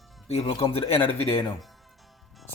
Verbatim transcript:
People come to the end of the video, you know.